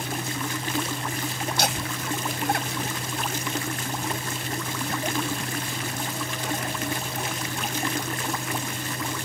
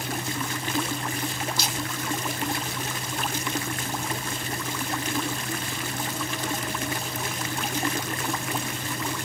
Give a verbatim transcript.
(no speech)